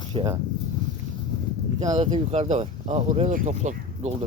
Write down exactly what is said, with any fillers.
Şey ha. Bir tane zaten yukarıda var. Aa, oraya da toprak doldu.